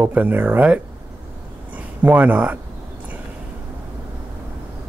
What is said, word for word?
Open there, right? Why not?